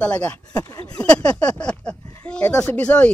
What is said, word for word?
talaga. Ito si Bisoy.